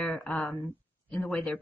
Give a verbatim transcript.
um, in the way they're